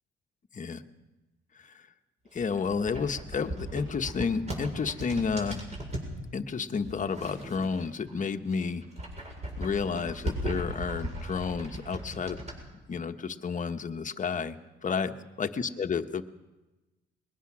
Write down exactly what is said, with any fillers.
Yeah. Yeah, well, it was that was interesting interesting, uh interesting thought about drones. It made me realize that there are drones outside of, you know, just the ones in the sky. But I like you said, it it